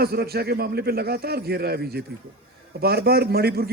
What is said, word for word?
सुरक्षा के मामले पे लगातार घेर रहा है बीजेपी को, बार बार मणिपुर की